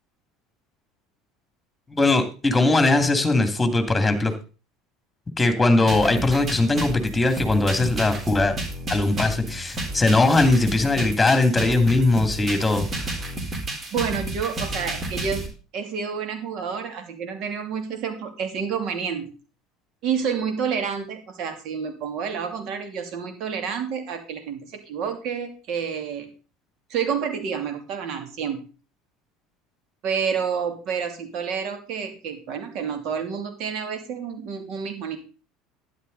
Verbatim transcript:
Bueno, ¿y cómo manejas eso en el fútbol, por ejemplo? Que cuando hay personas que son tan competitivas que cuando a veces la jugada, algún pase, se enojan y se empiezan a gritar entre ellos mismos y todo. Bueno, yo, o sea, es que yo he sido buena jugadora, así que no he tenido mucho ese, ese inconveniente. Y soy muy tolerante, o sea, si me pongo del lado contrario, yo soy muy tolerante a que la gente se equivoque. Eh, soy competitiva, me gusta ganar siempre. Pero, pero sí tolero que, que, bueno, que no todo el mundo tiene a veces un, un- un mismo nivel.